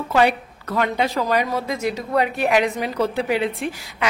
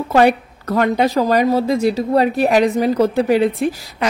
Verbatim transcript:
কয়েক ঘন্টা সময়ের মধ্যে যেটুকু আর কি অ্যারেঞ্জমেন্ট করতে পেরেছি।